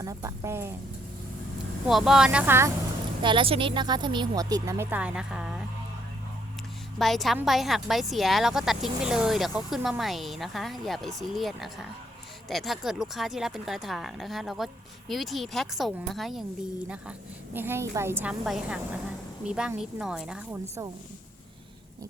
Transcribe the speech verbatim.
นะปะแป้งหัวบอลนะคะแต่ละชนิดนะคะถ้ามีหัวติดนะไม่ตายนะคะใบช้ำใบหักใบเสียเราก็ตัดทิ้งไปเลยเดี๋ยวเขาขึ้นมาใหม่นะคะอย่าไปซีเรียสนะคะแต่ถ้าเกิดลูกค้าที่รับเป็นกระถางนะคะเราก็มีวิธีแพ็คส่งนะคะอย่างดีนะคะไม่ให้ใบช้ำใบหักนะคะมีบ้างนิดหน่อยนะคะขนส่งนี่